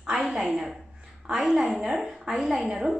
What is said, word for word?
I liner I liner I ലൈനറും